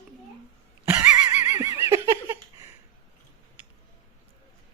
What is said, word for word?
(no speech)